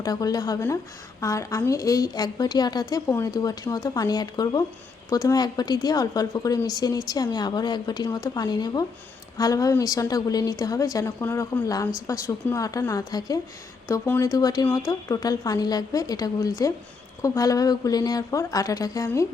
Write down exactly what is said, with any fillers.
ওটা করলে হবে না। আর আমি এই এক বাটি আটাতে পৌনে দু বাটির মতো পানি অ্যাড করব। প্রথমে এক বাটি দিয়ে অল্প অল্প করে মিশিয়ে নিচ্ছি। আমি আবারও এক বাটির মতো পানি নেব। ভালোভাবে মিশ্রণটা গুলে নিতে হবে যেন কোনো রকম লামস বা শুকনো আটা না থাকে। তো পৌনে দু বাটির মতো টোটাল পানি লাগবে এটা গুলতে। খুব ভালোভাবে গুলে নেওয়ার পর আটাটাকে আমি